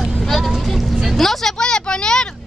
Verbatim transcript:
No se puede poner